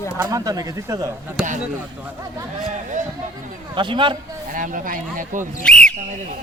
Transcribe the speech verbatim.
হার মানতাম নাকি জিততে যাও কাশিমার আমরা পাইনি না কই